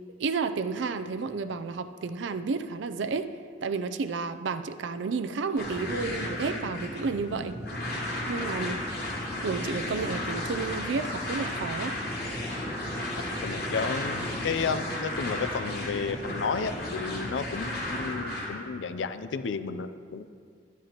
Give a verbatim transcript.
Ít ra là tiếng Hàn thấy mọi người bảo là học tiếng Hàn viết khá là dễ, tại vì nó chỉ là bảng chữ cái nó nhìn khác một tí thôi, nó ghép vào thì cũng là như vậy. Nhưng mà rồi chị phải công nhận là tiếng Trung viết học rất là khó. Dạ, cái nói chung là cái phần về mình nói á, nó cũng, cũng dạng dạng như tiếng Việt mình